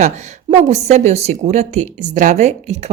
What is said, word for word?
mogu sebi osigurati zdrave i kvalitetne